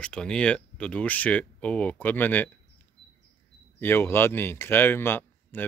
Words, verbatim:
što nije. Doduše, ovo kod mene je u hladnijim krajevima.